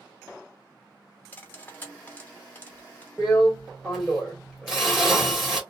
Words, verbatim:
Real on door.